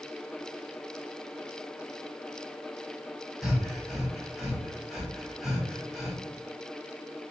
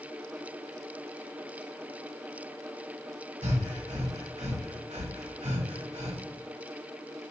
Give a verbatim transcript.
(no speech)